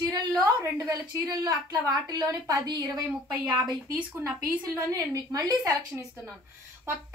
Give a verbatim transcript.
చీరల్లో రెండు వేల చీరల్లో అట్లా వాటిల్లోనే పది ఇరవై ముప్పై యాభై తీసుకున్న పీసుల్లోనే నేను మీకు మళ్ళీ సెలక్షన్ ఇస్తున్నాను. మొత్తం